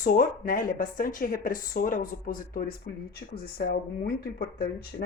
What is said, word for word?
Né, ele é bastante repressor aos opositores políticos, isso é algo muito importante, né?